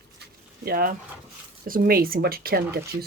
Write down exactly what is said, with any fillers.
Yeah, it's amazing what you can get used